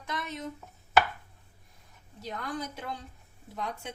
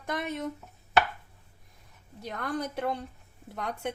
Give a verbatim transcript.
катаю діаметром двадцять